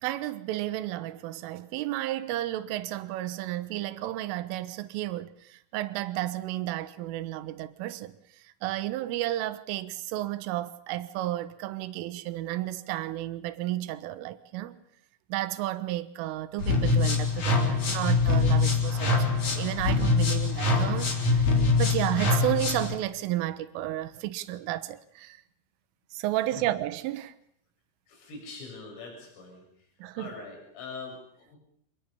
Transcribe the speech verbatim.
kind of believe in love at first sight. We might uh, look at some person and feel like, oh my god, that's so cute, but that doesn't mean that you're in love with that person. Uh, you know, real love takes so much of effort, communication, and understanding between each other. Like, you know, that's what make uh, two people to end up together, not uh, love at first sight. Even I don't believe in that. You know? But yeah, it's only something like cinematic or uh, fictional. That's it. So, what is your question? Fictional. That's funny. All right. Um,